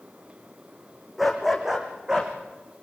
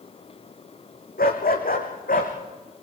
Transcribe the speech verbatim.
(no speech)